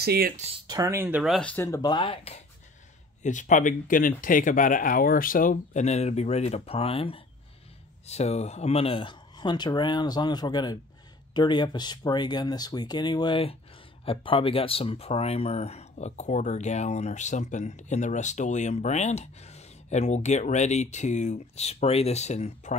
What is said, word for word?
See, it's turning the rust into black. It's probably going to take about an hour or so, and then it'll be ready to prime. So I'm going to hunt around. As long as we're going to dirty up a spray gun this week anyway, I probably got some primer, a quarter gallon or something in the Rust-Oleum brand, and we'll get ready to spray this in primer.